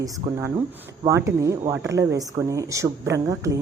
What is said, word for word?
తీసుకున్నాను. వాటిని వాటర్లో వేసుకొని శుభ్రంగా క్లీన్